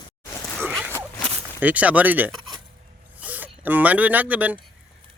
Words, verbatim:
રિક્ષા ભરી દે. માંડવી નાખ દે બેન.